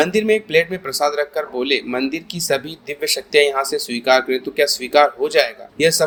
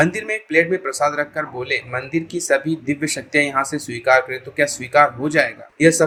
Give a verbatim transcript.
मंदिर में एक प्लेट में प्रसाद रखकर बोले, मंदिर की सभी दिव्य शक्तियां यहाँ से स्वीकार करें। तो क्या स्वीकार हो जाएगा? यह सब